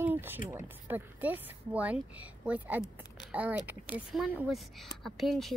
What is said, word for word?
pinchy ones, but this one was a uh, like this one was a pinchy.